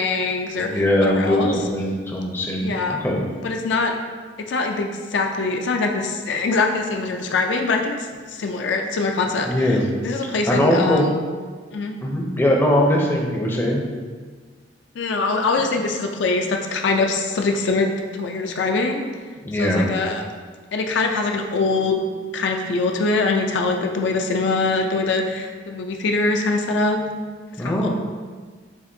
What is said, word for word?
eggs or Yeah, whatever boh, else. ogni tanto sì. Yeah, but it's not it's not exactly it's not exactly the s exactly the same as you're describing, but I think it's similar similar concept. Yeah. This is a place And in, also um Mhm. Mhm. Yeah, no, I'm listening. You were saying? No, no, I I was just saying this is a place that's kind of something similar to what you're describing. So it's Yeah. like a and it kind of has, like, an old kind of feel to it, and you tell, like, the way the cinema, the way the the movie theater is kinda set up. It's kinda cool. Oh.